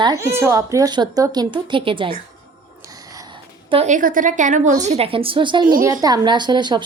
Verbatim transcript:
আর কিছু অপ্রিয় সত্য কিন্তু থেকে যায়। তো এই কথাটা কেন বলছি দেখেন, সোশ্যাল মিডিয়াতে আমরা আসলে সব